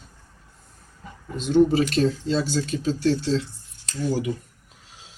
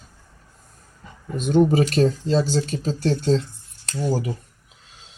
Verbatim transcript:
з рубрики «Як закипятити воду».